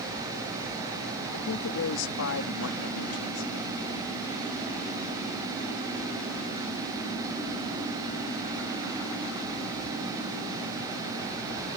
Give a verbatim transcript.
I think it is five point eight inches.